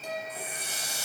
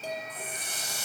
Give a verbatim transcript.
(no speech)